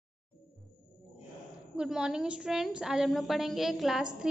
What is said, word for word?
Good morning students. आज हम लोग पढ़ेंगे क्लास थ्री